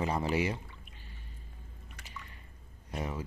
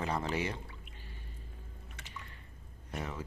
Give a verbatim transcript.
العملية